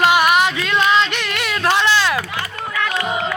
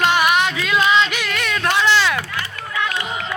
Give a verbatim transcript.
লাগি লাগি ধরে